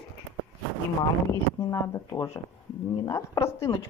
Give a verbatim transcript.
И маму есть не надо тоже. Не надо простыночку.